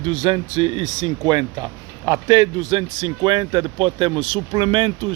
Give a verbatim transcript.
duzentos e cinquenta. Até duzentos e cinquenta, depois temos suplementos